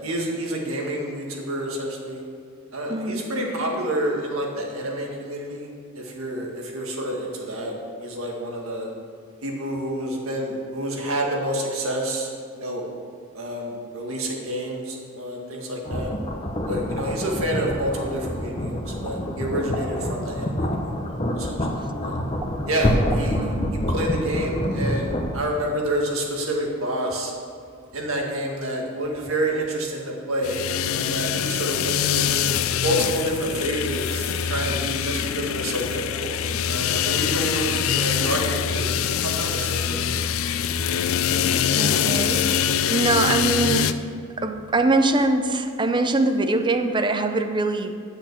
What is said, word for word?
He's he's a gaming YouTuber essentially. Uh, he's pretty popular in like the anime community. If you're if you're sort of into that, he's like one of the people who's been who's had the most success, you know, um, releasing games, uh, things like that. But you know, he's a fan of multiple different mediums. But he originated from the anime community. Yeah, he he played the game, and I remember there's a specific boss in that game that looked very interesting to play. And that he sort of went multiple different phases trying to do this because it was so cool. No, I mean, I mentioned I mentioned the video game, but I haven't really